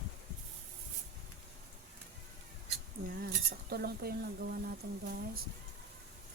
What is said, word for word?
Yan, sakto lang po yung nagawa natin guys.